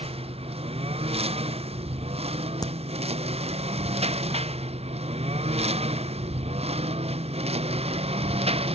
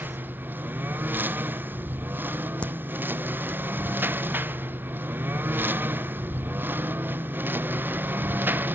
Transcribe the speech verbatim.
(no speech)